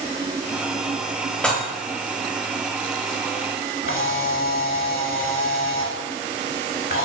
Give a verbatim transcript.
(no speech)